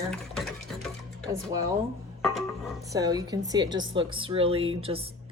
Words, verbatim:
as well. So you can see it just looks really just